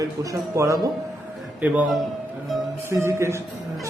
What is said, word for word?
পোশাক পরাবো এবং শ্রীজিকে